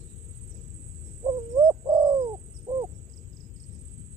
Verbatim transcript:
(no speech)